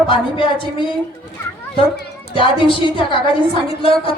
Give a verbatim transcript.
पाणी प्यायची मी तर त्या दिवशी त्या काकाजींनी सांगितलं